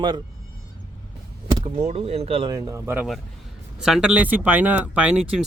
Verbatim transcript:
number మూడు వెనకాల రెండు బరాబర్ సెంటర్లు వేసి పైన పైన ఇచ్చింది